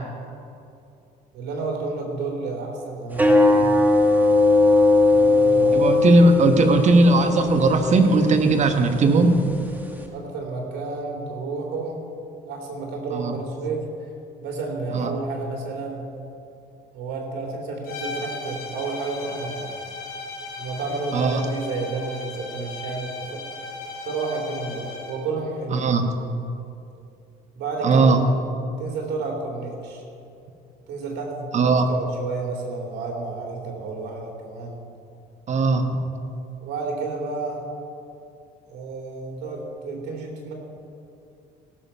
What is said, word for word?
اللي انا قلتهم لك دول احسن يبقى قلت لي قلت قلت لي لو عايز اخرج اروح فين؟ قول تاني كده عشان اكتبهم. اكتر مكان تروحه، احسن مكان تروحه بني اه سويف مثلا. اول اه حاجه مثلا، هو انت هتنزل تنزل تروح ت- اول حاجه تروح مطعم. المطاعم اللي قدامك دي اه زي بابلز وسلام الشام، اختار واحد منهم بقى وكلهم حلوين. اه بعد كده اه تنزل تقعد على الكورنيش، تنزل تحت في الكورنيش اه تقعد شويه مثلا لو قاعد مع عيلتك او لوحدك كمان. اه وبعد كده بقى آه، تقعد تمشي تتمشى